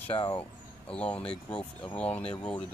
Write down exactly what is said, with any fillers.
child along their growth, along their road to